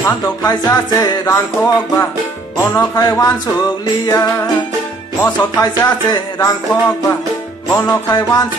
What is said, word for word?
安托开下这然可吧，我那开玩出力呀，我说开下这然可吧，我那开玩出。